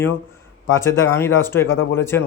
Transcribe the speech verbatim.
পাঁচের দাগ আমি রাষ্ট্র একথা বলেছেন